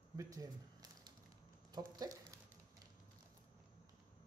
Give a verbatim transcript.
mit dem Top Deck.